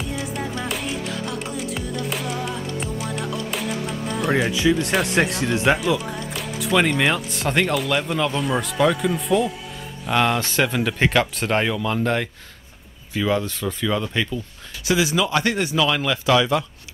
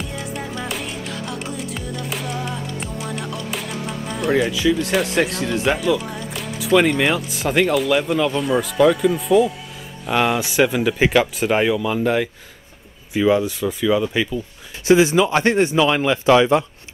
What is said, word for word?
Feels like my feet are glued to the floor. Don't wanna open up my mouth. Radio tubers, how sexy does that look? twenty mounts, I think eleven of them are spoken for. Uh, seven to pick up today or Monday. A few others for a few other people. So there's not, I think there's nine left over.